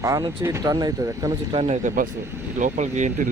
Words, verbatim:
ఆ నుంచి టర్న్ అవుతుంది, ఎక్కడ నుంచి టర్న్ అవుతుంది బస్సు లోపలికి ఎంట్రీ